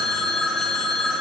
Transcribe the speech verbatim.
(no speech)